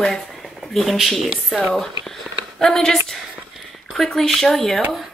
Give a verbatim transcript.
with vegan cheese. So let me just quickly show you